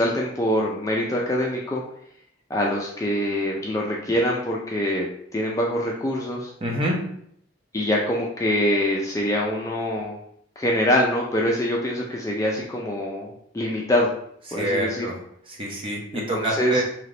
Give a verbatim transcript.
salten por mérito académico a los que lo requieran porque tienen bajos recursos Ujú. y ya como que sería uno general, ¿no? Pero ese yo pienso que sería así como limitado, por así decirlo. Cierto, sí, sí. ¿y tocaste Entonces